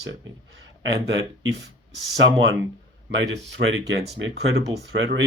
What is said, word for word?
upset me, and that if someone made a threat against me, a credible threat, or